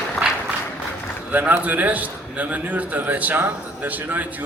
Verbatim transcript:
Dhe natyrisht, në mënyrë të veçantë, dëshiroj t'ju